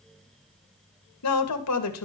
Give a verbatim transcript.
No, don't bother to